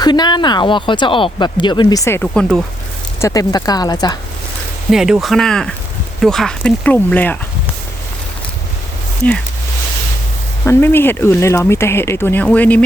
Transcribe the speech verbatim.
คือหน้าหนาวอ่ะเขาจะออกแบบเยอะเป็นพิเศษทุกคนดูจะเต็มตะกร้าแล้วจ้ะเนี่ยดูข้างหน้าดูค่ะเป็นกลุ่มเลยอ่ะเนี่ยมันไม่มีเห็ดอื่นเลยเหรอมีแต่เห็ดไอตัวเนี้ยอุ้ยอันนี้